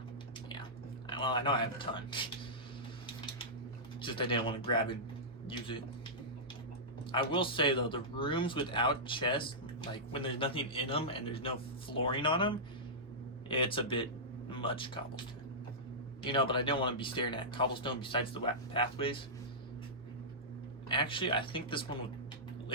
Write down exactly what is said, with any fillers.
Yeah. Well, I know I have a ton. Just I didn't want to grab and use it. I will say though, the rooms without chests, like when there's nothing in them and there's no flooring on them, it's a bit much cobblestone. You know, but I don't want to be staring at cobblestone besides the pathways. Actually, I think this one would